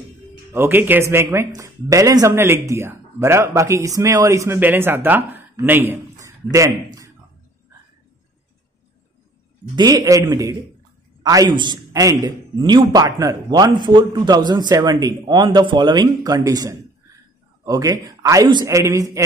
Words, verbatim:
Okay, cash bank में balance हमने लिख दिया बराबर, बाकी इसमें और इसमें बैलेंस आता नहीं है। Then they admitted Ayush and new partner one four two thousand seventeen on the following condition. Okay, Ayush admit